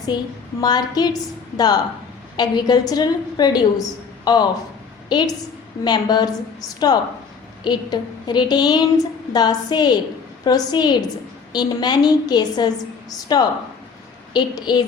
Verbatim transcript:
See, markets the agricultural produce of its members stop. It retains the sale proceeds in many cases stop. It is